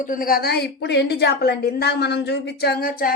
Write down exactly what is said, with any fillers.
అవుతుంది కదా. ఇప్పుడు ఎండి చేపలండి, ఇందాక మనం చూపించాంగా